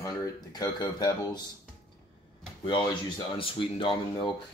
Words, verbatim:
hundred, the Cocoa Pebbles. We always use the unsweetened almond milk.